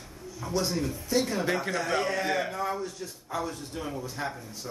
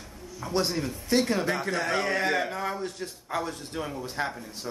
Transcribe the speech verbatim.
I wasn't even thinking about thinking that. About, yeah, yeah, no, I was just I was just doing what was happening. So